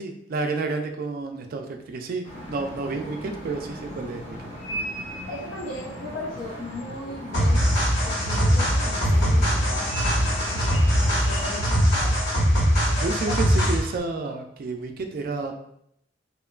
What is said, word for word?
Sí, la arena grande con Star Trek Free, sí. No, no vi Wicked, pero sí sé cuál es Wicked. Él también me pareció muy... Yo siempre pensé que, esa, que Wicked era